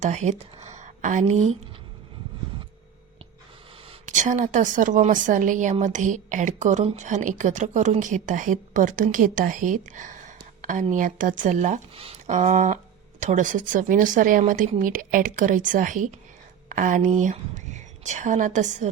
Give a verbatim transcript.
आहेत आणि छान आता सर्व मसाले यामध्ये ॲड करून छान एकत्र करून घेत आहेत, परतून घेत आहेत. आणि आता चला थोडंसं चवीनुसार यामध्ये मीठ ॲड करायचं आहे आणि छान आता सर्व